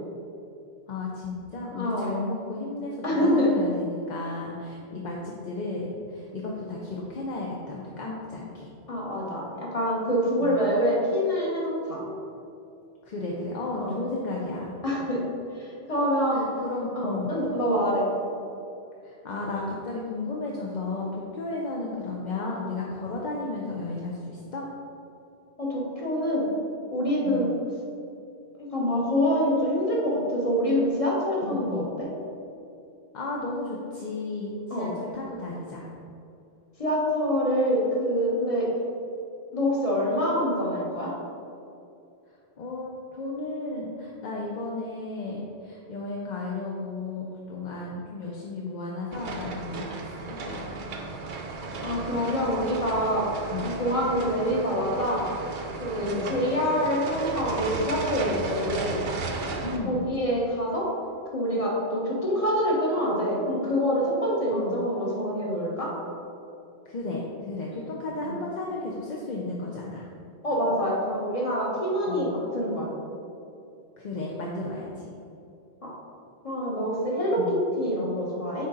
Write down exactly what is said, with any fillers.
아 진짜? 우리 잘 어. 먹고 힘내서 돌아다녀야 되니까 이 맛집들을 이것도 다 기록해 놔야겠다 우리 까먹지 않게. 아 맞아. 약간 그 구글 음. 맵에 핀을 해 놓자. 그래, 그래. 어 어. 좋은 생각이야. 그러면 그럼 어 어. 응 너 말해. 아 나 갑자기 궁금해져서 도쿄에서는 그러면 우리가 걸어 다니면서 여행할 수 있어? 어 도쿄는 음. 우리는 약간 막 걸어다니면 좀 힘들 것 같아서 우리는 지하철 타는 거 어때? 아 너무 좋지. 어. 지하철 타고 다니자. 지하철을 그 근데 너 혹시 얼마 운전할 거야? 어 돈은 나 이번에 여행 가려고 그동안 좀 열심히 모아놔서 난 준비됐어. 아 그러면 우리가 응. 공항에서 내리자마자 그 응. 제이알 터미널에 지하철이 있거든. 응. 거기에 가서 그 우리가 또 교통카드를 끊어야 돼. 그럼 그거를 첫 번째 어. 용적으로 정해 놓을까? 그래, 그래. 교통카드 한 번 사면 계속 쓸 수 있는 거잖아. 어 맞아. 약간 우리나라 티머니 어. 같은 거야. 그래, 만들어야지. 아, 그러면 너 혹시 응. 헬로키티 이런 거 좋아해?